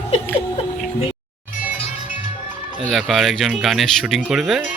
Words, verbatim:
দেখো আরেকজন গানের শুটিং করবে।